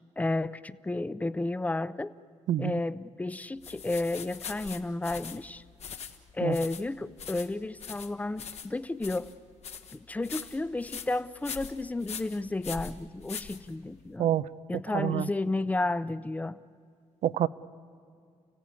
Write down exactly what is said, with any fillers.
Eee, küçük bir bebeği vardı. Hı hı. Eee, beşik, eee, yatağın yanındaymış. Evet. Eee, diyor ki öyle bir sallandı ki diyor, çocuk diyor beşikten fırladı bizim üzerimize geldi diyor. O şekilde diyor. Of, o Yatağın kadar. üzerine geldi diyor. O kadar.